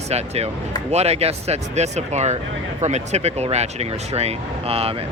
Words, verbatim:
set to. What I guess sets this apart from a typical ratcheting restraint, um,